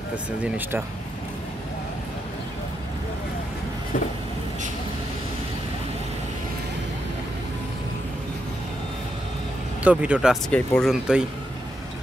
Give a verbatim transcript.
Asta e জিনিসটা তো ভিডিওটা আজকে এই পর্যন্তই।